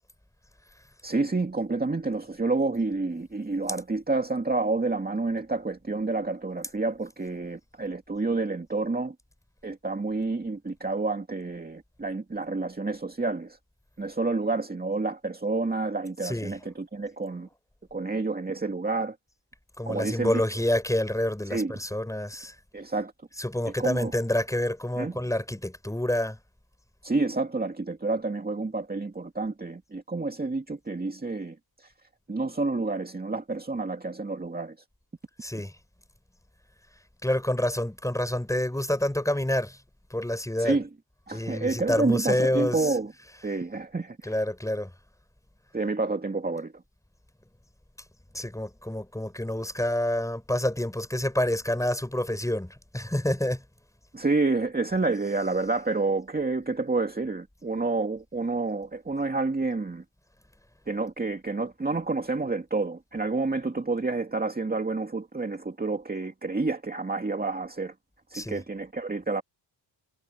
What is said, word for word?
Sí, sí, completamente. Los sociólogos y, y- y los artistas han trabajado de la mano en esta cuestión de la cartografía porque el estudio del entorno está muy implicado ante la in- las relaciones sociales. No es solo el lugar, sino las personas, las Sí, interacciones que tú tienes con, con ellos en ese lugar. como Como la dice el dicho, simbología que hay alrededor de las sí, personas. exacto. Supongo Es que también como, tendrá que ver como ¿mm? con la arquitectura. Sí, exacto, la arquitectura también juega un papel importante. Y es como ese dicho que dice, no son los lugares, sino las personas las que hacen los lugares. Sí, claro, con razón, con razón te gusta tanto caminar por la ciudad Sí, y eh, creo que visitar es mi museos. pasatiempo, sí, Claro, claro. sí, es mi pasatiempo favorito. Sí, como, como, como que uno busca pasatiempos que se parezcan a su profesión. Sí, esa es la idea, la verdad, pero ¿qué, qué te puedo decir? Uno, uno, uno es alguien que no, que, que no, no nos conocemos del todo. En algún momento tú podrías estar haciendo algo en un futuro, en el futuro que creías que jamás ibas a hacer. Así que Sí. tienes que abrirte a la